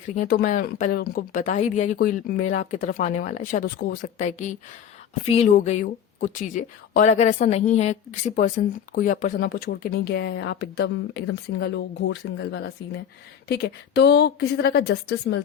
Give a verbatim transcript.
रही हैं, तो मैं पहले उनको बता ही दिया कि कोई मेल आपकी तरफ आने वाला है, शायद उसको हो सकता है कि फील हो गई हो कुछ चीजें। और अगर ऐसा नहीं है, किसी पर्सन कोई आप पर्सन आपको छोड़ के नहीं गया है, आप एकदम एकदम सिंगल हो, घोर सिंगल वाला सीन है, ठीक है, तो किसी तरह का जस्टिस मिलता